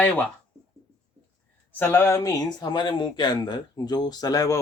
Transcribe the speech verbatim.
saliva, saliva means हमारे मुंह के अंदर जो सलाइवा